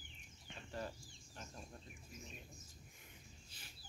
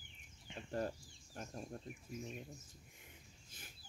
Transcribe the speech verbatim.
Ada agak kecil.